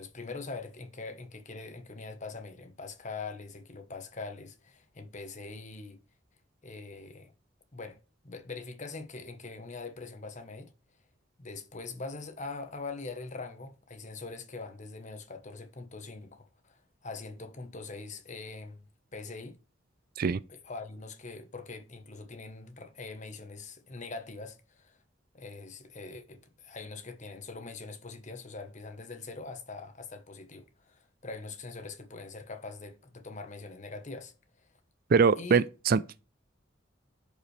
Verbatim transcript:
Pues primero saber en qué, en qué quiere, en qué unidades vas a medir, en pascales, en kilopascales, en P S I. eh, bueno, ve- verificas en qué, en qué unidad de presión vas a medir. Después vas a, a validar el rango. Hay sensores que van desde menos catorce punto cinco a cien punto seis eh, P S I. Sí, Hay unos que, porque incluso tienen eh, mediciones negativas. Es, eh, hay unos que tienen solo mediciones positivas, o sea, empiezan desde el cero hasta, hasta el positivo. Pero hay unos sensores que pueden ser capaces de, de tomar mediciones negativas. pero ven, Y San-